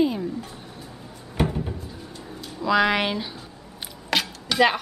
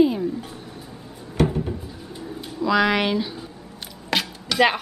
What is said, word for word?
Wine. Is that